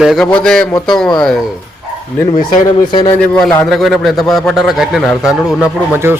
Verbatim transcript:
లేకపోతే మొత్తం నేను మిస్ అయినా మిస్ అయినా అని చెప్పి వాళ్ళు ఆంధ్రాకి పోయినప్పుడు ఎంత బాధపడ్డారా గట్టిన తన్నుడు ఉన్నప్పుడు మంచిగా